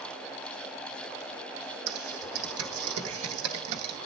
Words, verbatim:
(no speech)